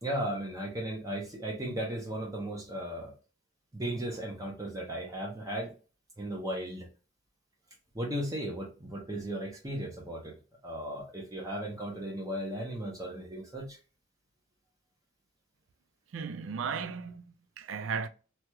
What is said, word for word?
Yeah, I mean, I can, I, see- I think that is one of the most uh, dangerous encounters that I have had in the wild. What do you say? What What is your experience about it? Uh, if you have encountered any wild animals or anything such? Hmm, mine, I had